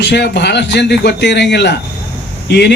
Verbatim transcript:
ಬಹುಶಃ ಬಹಳಷ್ಟು ಜನರಿಗೆ ಗೊತ್ತೇ ಇರಂಗಿಲ್ಲ.